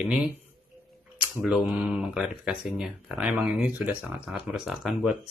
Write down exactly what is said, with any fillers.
ini belum mengklarifikasinya karena emang ini sudah sangat-sangat meresahkan buat